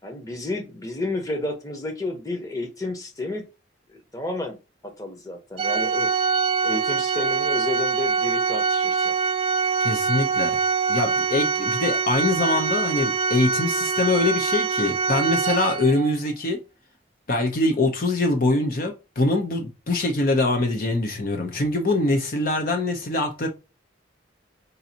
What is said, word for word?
Hani bizi bizim müfredatımızdaki o dil eğitim sistemi e, tamamen hatalı zaten. Yani ö- eğitim sisteminin özelinde dili tartışırsa. Kesinlikle. Ya ek, bir de aynı zamanda hani eğitim sistemi öyle bir şey ki ben mesela önümüzdeki belki de otuz yıl boyunca bunun bu, bu şekilde devam edeceğini düşünüyorum. Çünkü bu nesillerden nesile aktarılan